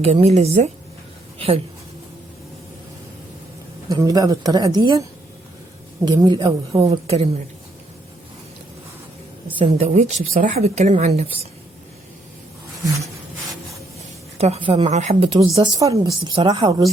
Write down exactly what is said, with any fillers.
جميل ازاي، حلو. نعمل بقى بالطريقه دي، جميل قوي. هو بالكريمه سندوتش بصراحه بيتكلم عن نفسه، تحفه مع حبه رز اصفر. بس بصراحه الرز